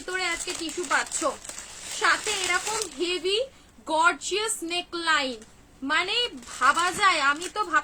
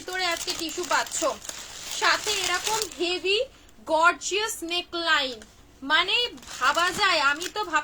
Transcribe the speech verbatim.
ভিতরে আজকে টিস্যু পাচ্ছ, সাথে এরকম হেভি গর্জিয়াস নেকলাইন, মানে ভাবা যায়, আমি তো